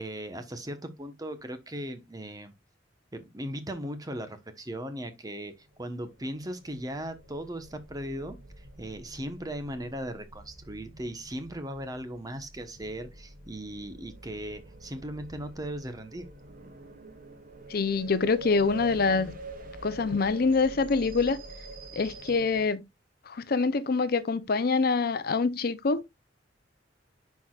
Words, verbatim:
eh, hasta cierto punto creo que eh, eh, me invita mucho a la reflexión y a que cuando piensas que ya todo está perdido, eh, siempre hay manera de reconstruirte y siempre va a haber algo más que hacer y, y que simplemente no te debes de rendir. Sí, yo creo que una de las cosas más lindas de esa película es que justamente como que acompañan a, a un chico